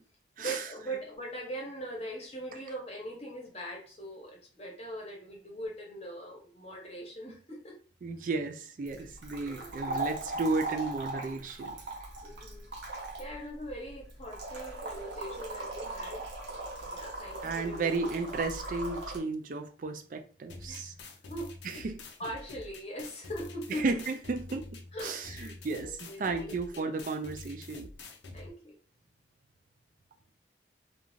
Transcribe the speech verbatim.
But but but again, uh, the extremities of anything is bad, so it's better that we do it in uh, moderation. Yes, yes. They let's do it in moderation. Mhm. Yeah, it was a very thoughtful conversation that we had. Yeah, thank you so And very much. interesting change of perspectives. Partially, yes. Yes, Okay, thank thank you for you. the conversation. Thank you.